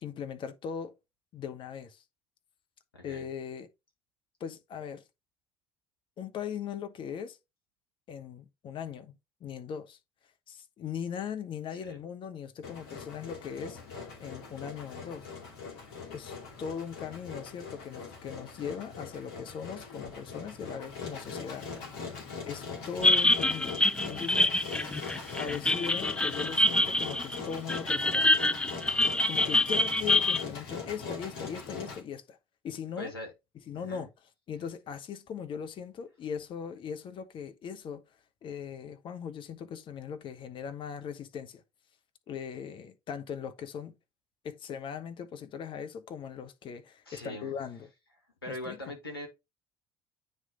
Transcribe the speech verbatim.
implementar todo de una vez. Ajá. Eh, pues a ver, un país no es lo que es en un año, ni en dos. S- Ni nada, ni nadie en el Sí. mundo, ni usted como persona es lo que es en un año o en dos. Es todo un camino, ¿cierto? Que nos, que nos lleva hacia lo que somos como personas y a la vez como sociedad. Es todo un camino. Entonces, a veces pues yo lo siento como que todo el mundo presionando, como que ya quiero que implementen esta y esta y esta y esta y esta. Y si Pues, no, eh, y si no, ajá. no. Y entonces así es como yo lo siento y eso, y eso es lo que, eso, eh, Juanjo, yo siento que eso también es lo que genera más resistencia, eh, tanto en los que son extremadamente opositores a eso como en los que están Sí, dudando. ¿Me pero igual explico? también tiene,